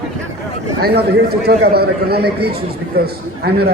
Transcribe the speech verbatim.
I'm not here to talk about economic issues because I'm not a